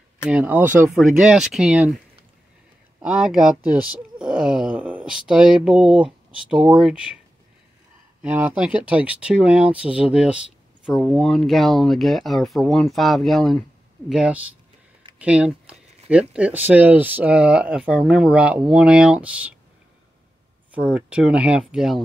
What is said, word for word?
And also for the gas can, I got this uh, stable storage, and I think it takes two ounces of this for one gallon of gas, or for one five gallon gas can. It it says, uh, if I remember right, one ounce for two and a half gallons.